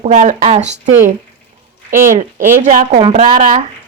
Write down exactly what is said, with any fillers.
gaste. Él, ella comprará